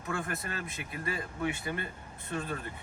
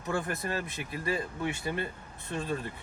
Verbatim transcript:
profesyonel bir şekilde bu işlemi sürdürdük.